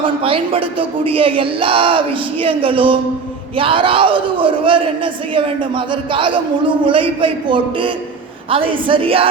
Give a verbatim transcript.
அவன் பயன்படுத்தக்கூடிய எல்லா விஷயங்களும் யாராவது ஒருவர் என்ன செய்ய வேண்டும், அதற்காக முழு உழைப்பை போட்டு அதை சரியான